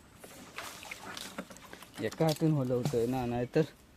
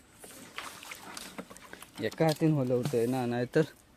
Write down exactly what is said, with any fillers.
एका हातीन हलवतोय ना, नाहीतर